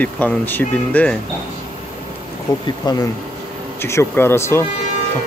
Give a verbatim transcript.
커피 파는 집인데 커피 파는 직접 갈아서